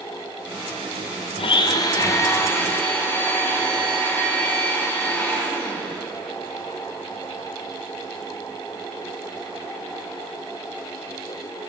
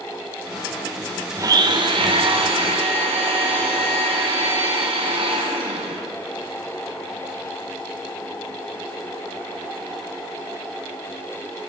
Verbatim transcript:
(no speech)